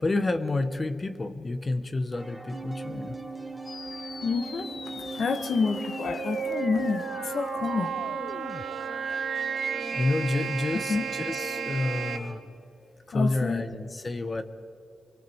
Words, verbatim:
But you have more three people. You can choose other people too. You Mm-hmm. I have two more people. I, I don't know. It's so common. You know, ju- just Mm-hmm. just uh, close your eyes Okay. and say what